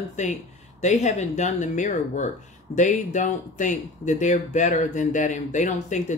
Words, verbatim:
think they haven't done the mirror work. They don't think that they're better than that. And they don't think that